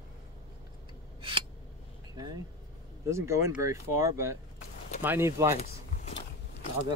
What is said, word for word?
Okay, doesn't go in very far, but might need blanks. I'll